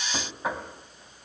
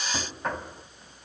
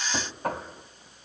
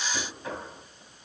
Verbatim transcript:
(no speech)